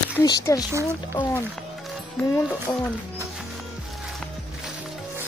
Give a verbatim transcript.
Mister Suit on, Mood on.